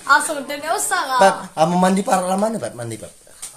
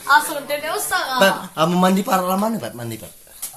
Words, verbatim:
Langsung dari usaha. Pak, kamu mandi para mana, Pak? Mandi, Pak.